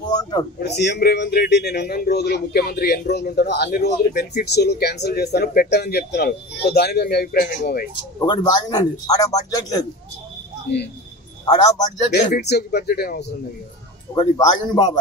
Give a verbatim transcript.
CM Revanth Reddy నేను ఉన్న రోజులు ముఖ్యమంత్రి ఎన్ని రోజులు ఉంటానో అన్ని రోజులు బెనిఫిట్స్ క్యాన్సిల్ చేస్తాను పెట్టానని చెప్తున్నారు. సో దాని మీద మీ అభిప్రాయం ఏంటి బాబాయ్? ఒకటి బాగానండి, ఆడ బడ్జెట్ లేదు, ఆడ బడ్జెట్ బెనిఫిట్స్ బడ్జెట్ ఏం అవసరం లేదు. ఒకటి బాగానే బాబాయ్.